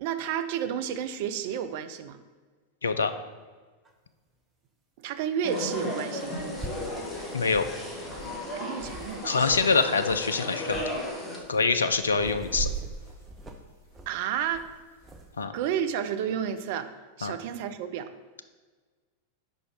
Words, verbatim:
那它这个东西跟学习有关系吗？有的。它跟乐器有关系吗？没有。好像现在的孩子学习很训练的，隔一个小时就要用一次。啊？啊隔一个小时都用一次？小天才手表。